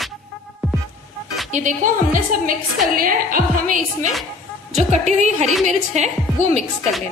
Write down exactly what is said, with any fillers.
ये देखो हमने सब मिक्स कर लिया है। अब हमें इसमें जो कटी हुई हरी मिर्च है वो मिक्स कर लेना।